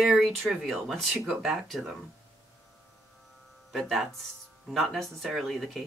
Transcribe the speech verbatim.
very trivial once you go back to them. But that's not necessarily the case.